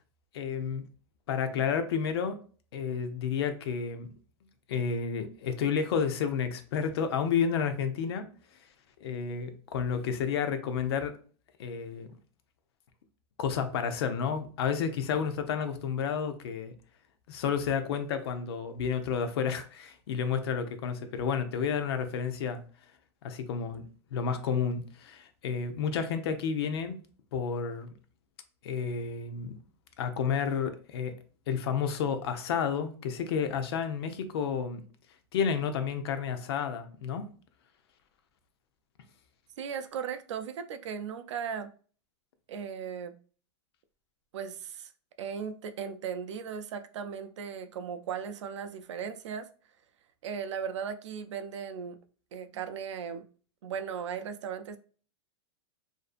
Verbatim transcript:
Em, para aclarar primero, eh, diría que eh, estoy lejos de ser un experto, aún viviendo en Argentina, eh, con lo que sería recomendar eh, cosas para hacer, ¿no? A veces quizá uno está tan acostumbrado que solo se da cuenta cuando viene otro de afuera y le muestra lo que conoce. Pero bueno, te voy a dar una referencia así como lo más común. Eh, mucha gente aquí viene por eh, a comer eh, el famoso asado, que sé que allá en México tienen, ¿no? También carne asada, ¿no? Sí, es correcto. Fíjate que nunca, eh, pues, he ent- entendido exactamente como cuáles son las diferencias. Eh, la verdad aquí venden eh, carne, eh, bueno, hay restaurantes